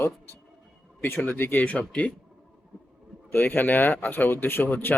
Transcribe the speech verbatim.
পিছনের দিকে এই সবটি। তো এখানে আসার উদ্দেশ্য হচ্ছে